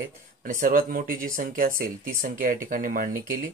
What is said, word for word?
म्हणजे सर्वात मोठी जी संख्या असेल ती संख्या या ठिकाणी मांडणी केली